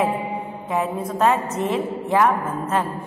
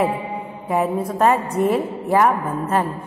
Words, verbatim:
कैद कैद मीन्स होता है जेल या बंधन।